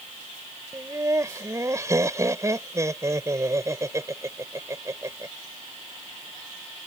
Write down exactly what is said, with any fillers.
(no speech)